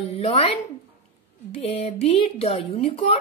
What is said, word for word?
Lion beat the unicorn.